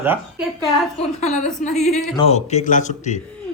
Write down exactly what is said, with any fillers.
Cake काय आज कोण खाणारच नाहीये. नो केकला सुट्टी.